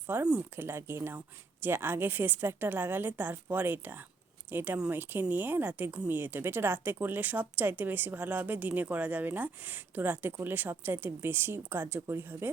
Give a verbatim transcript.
পর মুখে লাগিয়ে নাও। যে আগে ফেস প্যাকটা লাগালে তারপর এটা এটা মেখে নিয়ে রাতে ঘুমিয়ে যেতে হবে। এটা রাতে করলে সব চাইতে বেশি ভালো হবে, দিনে করা যাবে না। তো রাতে করলে সব চাইতে বেশি কার্যকরী হবে।